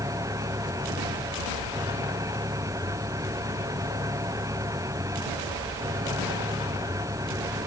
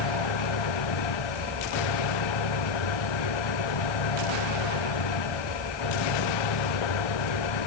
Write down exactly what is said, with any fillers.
(no speech)